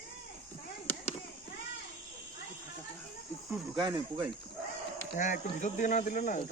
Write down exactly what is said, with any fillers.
একটু ঢুকায় না পোকা একটু। হ্যাঁ একটু ভিতর দিয়ে না দিলে না